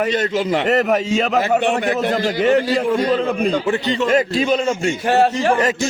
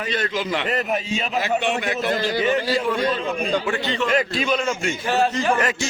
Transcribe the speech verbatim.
ভাই ইয়াবা খাওয়ার কথা কে বলছেন আপনাকে? কি বলেন আপনি? কি বলেন আপনি?